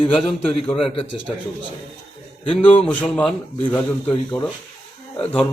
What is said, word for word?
বিভাজন তৈরি করার একটা চেষ্টা চলছে। হিন্দু মুসলমান বিভাজন তৈরি করো, ধর্ম